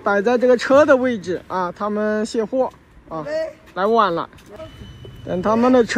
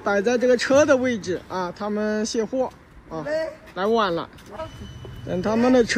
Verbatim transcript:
摆在这个车的位置啊，他们卸货啊，来晚了，等他们的车。